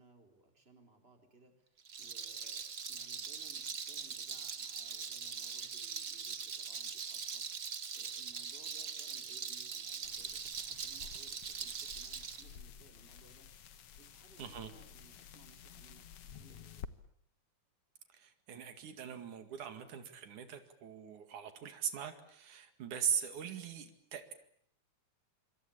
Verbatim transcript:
وقفشانة مع بعض كده، ويعني دايما دايما بزعق معاه، ودايما هو برضه بيرد طبعا بيتعصب. الموضوع ده فعلا مضايقني. انا انا بقيت افكر حتى ان انا اغير الشكل من كتر ما انا ممكن متضايق من الموضوع ده. كنت حابب ان انا اهم. يعني اسمع نصيحة منك. يعني أكيد أنا موجود عامةً في خدمتك وعلى طول هاسمعك، بس قُل لي ت